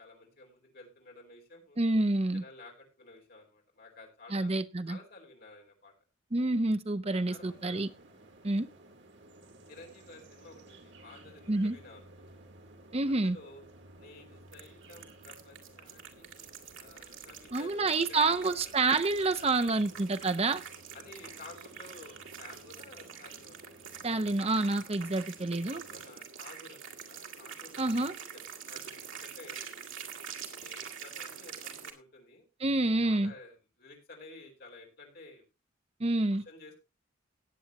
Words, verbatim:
చాలా మంచిగా ముందుకు వెళ్తున్నాడన్న విషయం హ్మ్. జనాల్ని ఆకట్టుకున్న విషయం అన్నమాట. నాకది చాలా, అదే కదా! చాలా సార్లు విన్నాను నేను ఆ పాట. హుహు. సూపరండి. దాని తర్వాత సూపర్. ఇ హ్మ్. 'చిరంజీవి' గారి సినిమా ఒకటుంది. పాతది హుహు. 'నువ్వే నా' హుహు. అందులో నేను సైతం ప్రపంచానికి ఆ అవునా! ఈ కవితనైతే సాంగు 'స్టాలిన్‌లో' సాంగ్ అనుకుంటా కదా! అది 'ఠాగూర్‌లో' 'ఠాగూరా' 'ఠాగూర్' 'స్టాలిన్' ఆ! నాకు ఎగ్జాక్ట్‌గా తెలీదు. ఆహా! 'ఠాగూర్' అనుకుంటా. 'ఠాగూర్' హ్మ్. ఇష్టం. నాకు ఎందుకంటే ఆహ్, ఇష్టమని సంథింగ్ ఉంటుంది. హ్మ్. హ్మ్. చాలా లిరిక్స్ అనేవి చాలా ఎట్లంటే హ్మ్. క్వెషన్ చేస్తూ